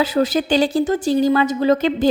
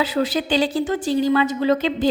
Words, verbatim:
সর্ষের তেলে কিন্তু চিংড়ি মাছগুলোকে